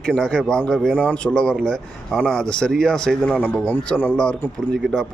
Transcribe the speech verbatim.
நகை வாங்க வேணான்னு சொல்ல வரல, ஆனால் அதை சரியாக செய்தனா நம்ம வம்சம் நல்லா இருக்கும் புரிஞ்சுக்கிட்டா